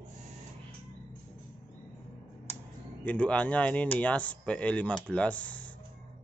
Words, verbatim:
Indukannya ini Nias P E lima belas.